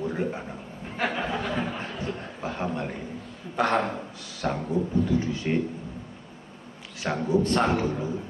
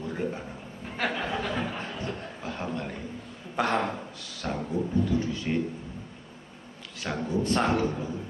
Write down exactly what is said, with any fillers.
Paham Ali? Paham. Sanggup butuh dhisik. Sanggup. Sanggup.